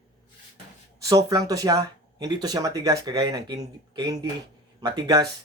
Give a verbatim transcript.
Soft lang to siya, hindi to siya matigas kagaya ng candy, matigas